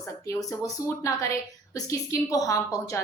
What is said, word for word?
सकती है, उसे वो सूट ना करे, उसकी स्किन को हार्म पहुंचा